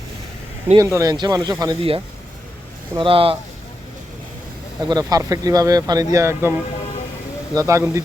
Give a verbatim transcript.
নিয়ন্ত্রণে আনছে মানুষও পানি দিয়া ওনারা একবারে পারফেক্টলিভাবে পানি দিয়া একদম যাতে আগুন